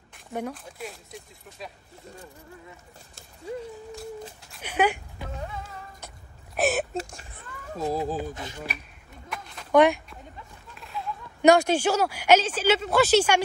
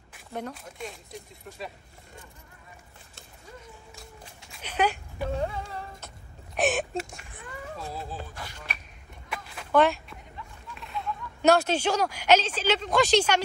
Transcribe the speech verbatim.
Bah non. Ok, je sais ce que je peux faire. Oh, oh, oh, ouais. Non, je te jure, non. Elle est, c'est le plus proche, c'est Issa.